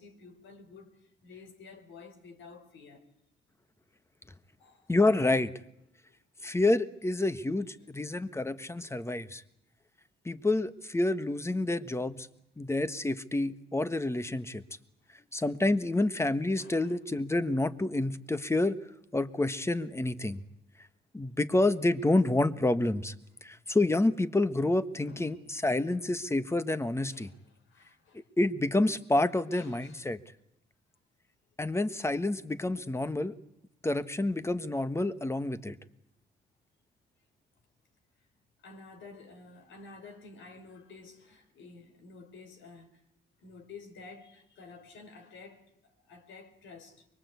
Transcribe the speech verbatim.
people would raise their voice without fear. You are right. Fear is a huge reason corruption survives. People fear losing their jobs, their safety, or their relationships. Sometimes even families tell their children not to interfere or question anything because they don't want problems. So young people grow up thinking silence is safer than honesty. It becomes part of their mindset. And when silence becomes normal, corruption becomes normal along with it. Another uh, another thing I notice eh, notice uh, notice that corruption attract attract trust.